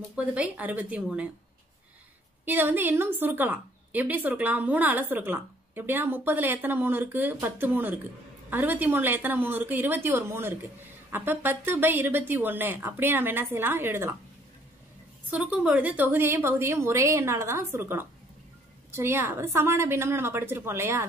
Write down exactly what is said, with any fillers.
முப்பது பை அறுபத்தி மூணு. இதை வந்து இன்னும் சுருக்கலாம். எப்படி சுருக்கலாம்? மூணால சுருக்கலாம். எப்படின்னா முப்பதுல எத்தனை மூணு இருக்கு? பத்து மூணு இருக்கு. அறுபத்தி மூணுல எத்தனை மூணு இருக்கு? இருபத்தி ஒரு மூணு இருக்கு. அப்ப பத்து பை இருபத்தி ஒன்னு அப்படியே நம்ம என்ன செய்யலாம்? எழுதலாம். சுருக்கும் பொழுது தொகுதியையும் பகுதியையும் ஒரே எண்ணால தான் சுருக்கணும். சரியா? சமான பின்னம்னு நம்ம படிச்சிருப்போம் இல்லையா?